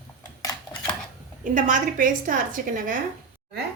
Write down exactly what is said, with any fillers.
இந்த மாதிரி பேஸ்ட்டாக அரைச்சிக்கணுங்க.